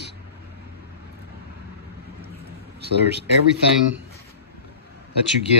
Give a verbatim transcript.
So there's everything that you get